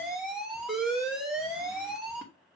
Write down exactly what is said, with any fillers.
(no speech)